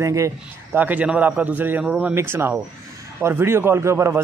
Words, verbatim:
देंगे ताकि जानवर आपका दूसरे जानवरों में मिक्स ना हो। और वीडियो कॉल के ऊपर